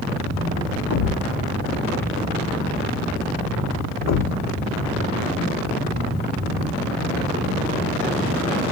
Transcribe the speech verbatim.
(no speech)